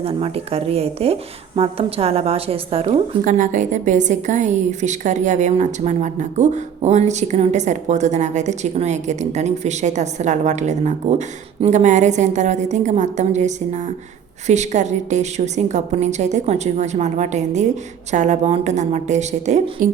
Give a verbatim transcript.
అన్నమాట ఈ కర్రీ అయితే మొత్తం చాలా బాగా చేస్తారు. ఇంకా నాకైతే బేసిక్గా ఈ ఫిష్ కర్రీ అవేమి నచ్చమన్నమాట. నాకు ఓన్లీ చికెన్ ఉంటే సరిపోతుంది. నాకైతే చికెన్ ఎగ్గే తింటాను. ఇంక ఫిష్ అయితే అస్సలు అలవాటు లేదు నాకు. ఇంకా మ్యారేజ్ అయిన తర్వాత అయితే ఇంకా మొత్తం చేసిన ఫిష్ కర్రీ టేస్ట్ చూసి ఇంక అప్పటి నుంచి అయితే కొంచెం కొంచెం అలవాటు అయింది. చాలా బాగుంటుంది అన్నమాట టేస్ట్ అయితే.